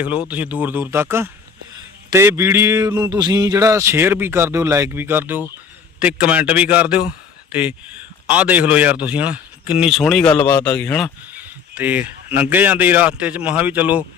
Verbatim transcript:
ਦੇਖ ਲਓ ਤੁਸੀਂ ਦੂਰ ਦੂਰ ਤੱਕ। ਤੇ ਵੀਡੀਓ ਨੂੰ ਤੁਸੀਂ ਜਿਹੜਾ ਸ਼ੇਅਰ ਵੀ ਕਰ ਦਿਓ, ਲਾਈਕ ਵੀ ਕਰ ਦਿਓ ਤੇ ਕਮੈਂਟ ਵੀ ਕਰ ਦਿਓ। ਤੇ ਆਹ ਦੇਖ ਲਓ ਯਾਰ ਤੁਸੀਂ, ਹਨਾ ਕਿੰਨੀ ਸੋਹਣੀ ਗੱਲਬਾਤ ਆ ਗਈ, ਹਨਾ। ਤੇ ਲੰਘੇ ਜਾਂਦੇ ਰਾਸਤੇ 'ਚ ਮਹਾਂ ਵੀ ਚਲੋ